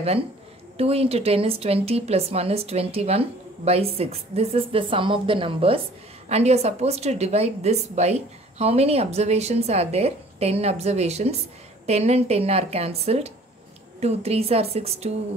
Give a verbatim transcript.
two into ten is twenty plus one is twenty-one by six. This is the sum of the numbers, and you are supposed to divide this by how many observations are there? ten observations. ten and ten are cancelled. two threes are six, two